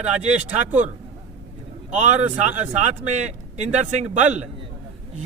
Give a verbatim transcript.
राजेश ठाकुर और सा, साथ में इंदर सिंह बल